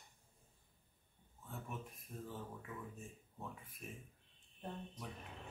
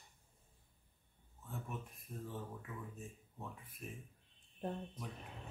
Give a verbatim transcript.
hypothesis or whatever they want to say, right. But